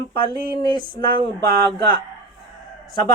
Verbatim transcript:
Palinis ng baga. Sa